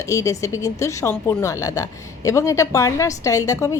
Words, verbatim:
এই রেসিপি কিন্তু সম্পূর্ণ আলাদা এবং এটা পার্লার স্টাইল। দেখো আমি